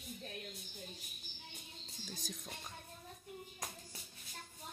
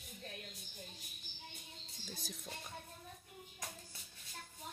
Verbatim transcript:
Desse foca.